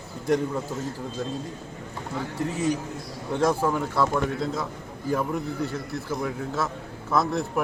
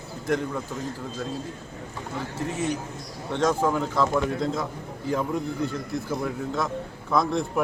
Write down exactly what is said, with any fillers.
ఇద్దరిని కూడా తొలగించడం జరిగింది. మరి తిరిగి ప్రజాస్వామ్యాన్ని కాపాడే విధంగా ఈ అభివృద్ధి దిశకు తీసుకుపోయే విధంగా కాంగ్రెస్